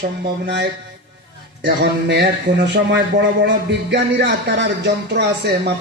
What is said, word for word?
সম্ভব নয়। এখন মেয়ের কোন সময় বড় বড় বিজ্ঞানীরা তারার যন্ত্র আছে